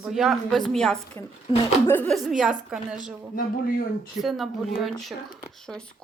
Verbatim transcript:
Бо я без м'яски, без, без м'яска не живу. На бульйончик. Це на бульйончик щось.